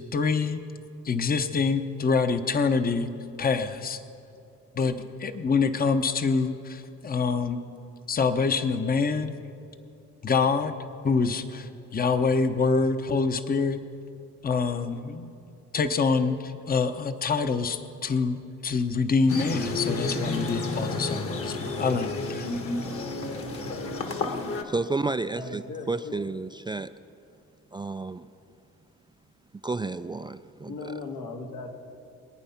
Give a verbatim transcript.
three existing throughout eternity past. But when it comes to um, salvation of man, God, who is Yahweh, Word, Holy Spirit, um, takes on uh, uh, titles to to redeem man. So that's why you get Father, Son, Holy Spirit. I like it. So somebody asked a question in the chat. Um, go ahead, Juan. My bad. No, no, no. I was asking.